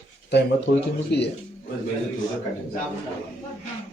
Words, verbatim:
Time થોડીથી મૂકી દે.